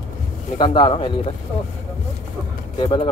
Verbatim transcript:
May kanda lang, Elita. Oh, diba lang.